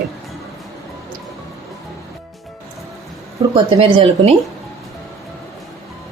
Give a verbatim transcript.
ఇప్పుడు కొత్తిమీర జల్లుకుని